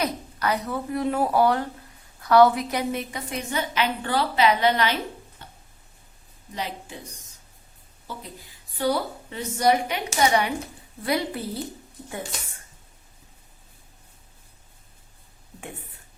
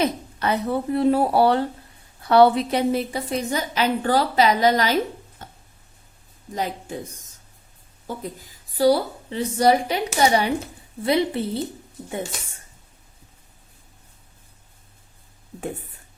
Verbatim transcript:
Okay, I hope you know all how we can make the phasor and draw parallel line like this. Okay, so resultant current will be this. This.